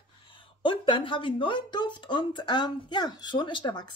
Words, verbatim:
Und dann habe ich einen neuen Duft und ähm, ja, schon ist der Wachs